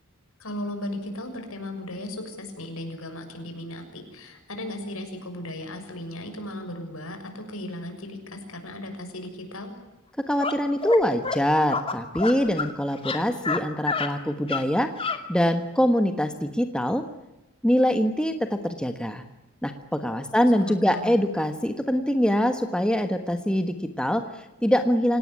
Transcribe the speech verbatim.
Kalau lomba digital bertema budaya sukses nih dan juga makin diminati, ada nggak sih resiko budaya aslinya itu malah berubah atau kehilangan ciri khas karena adaptasi digital? Kekhawatiran itu wajar, tapi dengan kolaborasi antara pelaku budaya dan komunitas digital, nilai inti tetap terjaga. Nah, pengawasan dan juga edukasi itu penting ya, supaya adaptasi digital tidak menghilangkan